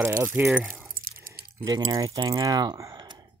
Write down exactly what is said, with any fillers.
Up here, digging everything out.